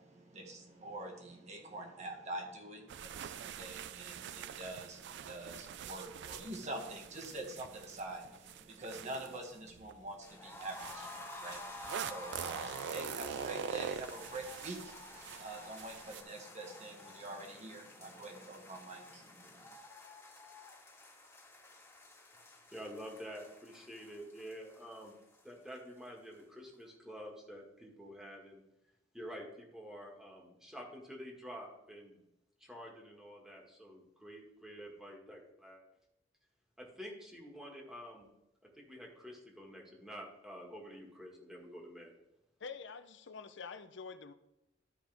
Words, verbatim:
this or the Acorn app. I do it every day, and it does, it does work. Or do something, just set something aside, because none of us in this room wants to be average, right? So, hey, have a great day, have a great week. Uh, don't wait for the next best thing when you're already here. I'm going to come on mic. Yeah, I love that. Appreciate it. Yeah, um, that, that reminds me of the Christmas clubs that people have. And you're right, people are um, shopping till they drop and charging and all that. So great, great advice. I think she wanted, um, I think we had Chris to go next. If not, uh, over to you, Chris, and then we go to Matt. Hey, I just want to say I enjoyed the